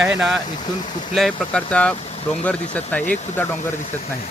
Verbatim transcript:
आहे ना, इथून कुठल्याही प्रकारचा डोंगर दिसत नाही, एक सुद्धा डोंगर दिसत नाही.